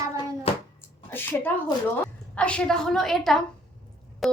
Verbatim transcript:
সেটা হলো আর সেটা হলো এটা। তো